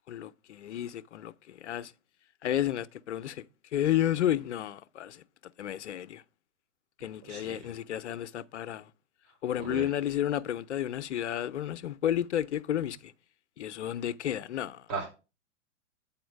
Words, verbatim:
con lo que dice, con lo que hace. Hay veces en las que preguntas que, ¿qué yo soy? No, parce, tráteme de serio. Que ni, que haya, sí. ni siquiera sabe dónde está parado. O por ejemplo, le hicieron una pregunta de una ciudad, bueno, una ciudad, un pueblito de aquí de Colombia, es que, ¿y eso dónde queda? No. Ah.